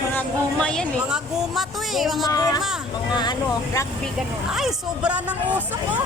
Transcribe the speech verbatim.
Mga guma yan eh. Mga guma to eh. Guma, mga guma. Mga ano, rugby ganun. Ay, sobra ng usok oh.